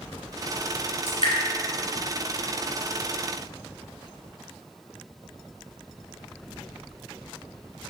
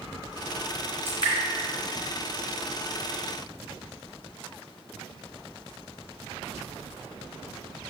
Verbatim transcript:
(no speech)